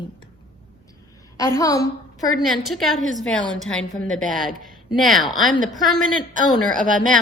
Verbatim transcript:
At home, Ferdinand took out his valentine from the bag. Now, I'm the permanent owner of a map